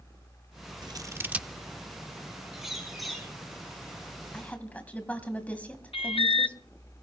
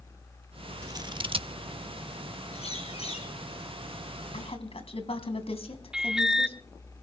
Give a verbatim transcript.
I haven't got to the bottom of this yet, said Rufus.